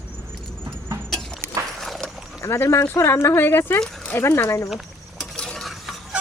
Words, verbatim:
আমাদের মাংস রান্না হয়ে গেছে, এবার নামাই নেব।